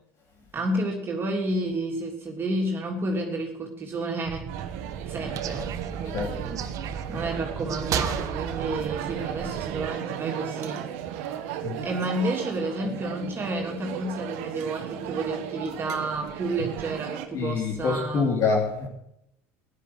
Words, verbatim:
Anche perché poi se, se devi, cioè non puoi prendere il cortisone sempre, Eh, quindi non è raccomandato, quindi sì, adesso sicuramente fai così. E ma invece per esempio non c'è, non ti ha consigliato di vedere qualche tipo di attività più leggera che tu di possa... postura.